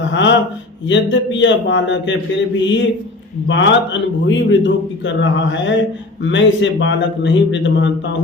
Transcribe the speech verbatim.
कहा यद्यपि यह बालक है फिर भी बात अनुभवी वृद्धों की कर रहा है, मैं इसे बालक नहीं वृद्ध मानता हूँ।